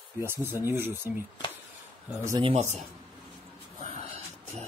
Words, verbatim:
Я смысла не вижу с ними заниматься.